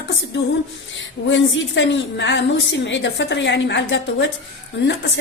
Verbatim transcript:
نقص الدهون ونزيد ثاني مع موسم عيد الفطر يعني مع القاطوات نقص